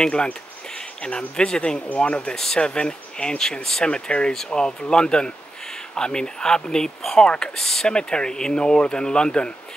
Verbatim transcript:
England, and I'm visiting one of the seven ancient cemeteries of London. I'm in Abney Park Cemetery in northern London.